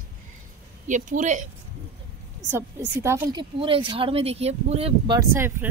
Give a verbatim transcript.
ये पूरे सब सीताफल के पूरे झाड़ में देखिए पूरे बर्ड्स है फ्रेंड।